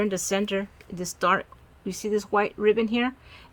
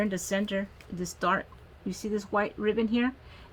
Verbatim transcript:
in the center, this dark, you see this white ribbon here?